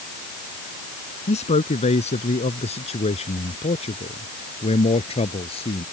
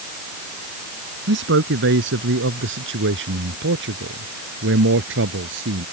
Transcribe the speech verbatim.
He spoke evasively of the situation in Portugal, where more trouble seemed